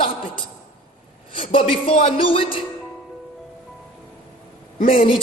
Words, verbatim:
stop it. But before I knew it, man, he